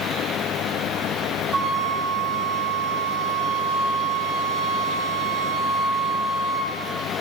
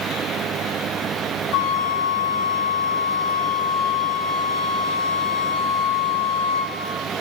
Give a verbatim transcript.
(no speech)